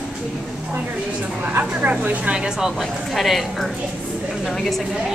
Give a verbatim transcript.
After graduation, I guess I'll like cut it, or I don't know, I guess I can